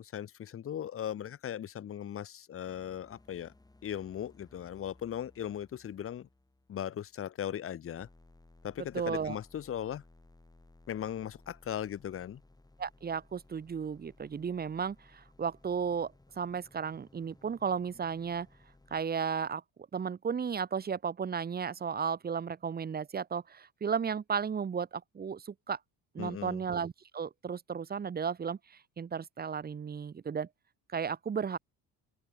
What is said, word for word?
Science fiction tuh, eee, mereka kayak bisa mengemas, eee, apa ya, ilmu gitu kan, walaupun memang ilmu itu bisa dibilang baru secara teori aja, tapi ketika Betul. dikemas tuh seolah-olah memang masuk akal gitu kan. Ya ya aku setuju gitu. Jadi memang waktu sampai sekarang ini pun kalau misalnya kayak aku temenku nih atau siapa pun nanya soal film rekomendasi atau film yang paling membuat aku suka Mhm. nontonnya lagi, eee, terus-terusan adalah film Interstellar ini gitu dan kayak aku berha